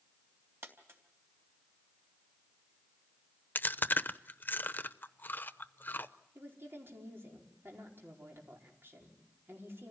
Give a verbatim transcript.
He was given to musing, but not to avoidable action, and he seemed